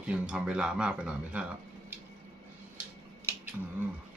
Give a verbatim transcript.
ยังทำเวลามากไปหน่อยไม่ใช่หรออืม